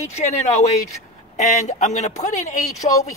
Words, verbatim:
H and an O H, and I'm going to put an H over